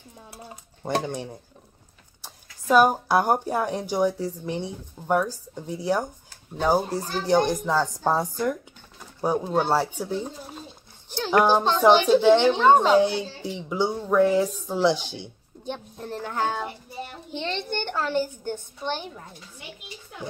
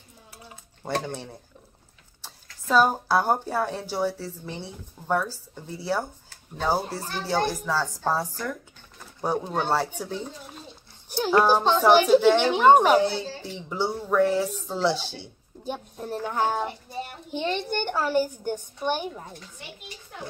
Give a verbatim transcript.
Mama. Wait a minute. So, I hope y'all enjoyed this mini verse video. No, this video is not sponsored, but we would like to be. Um, so today we made the blue red slushy. Yep, and then I have, here's it on its display right here.